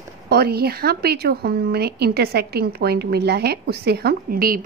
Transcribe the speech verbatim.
और यहाँ पे जो हमने इंटरसेक्टिंग पॉइंट मिला है उससे हम डी